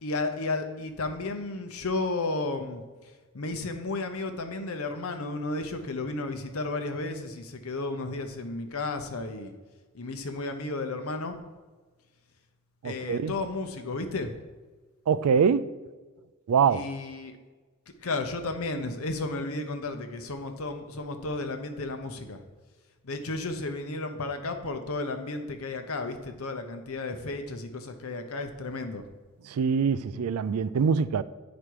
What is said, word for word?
Y, a, y, a, y también yo me hice muy amigo también del hermano de uno de ellos que lo vino a visitar varias veces y se quedó unos días en mi casa y, y me hice muy amigo del hermano. Okay. Eh, todos músicos, ¿viste? Ok. Wow. Y claro, yo también, eso me olvidé contarte, que somos todos, somos todos del ambiente de la música. De hecho, ellos se vinieron para acá por todo el ambiente que hay acá, ¿viste? Toda la cantidad de fechas y cosas que hay acá es tremendo. Sí, sí, sí, el ambiente musical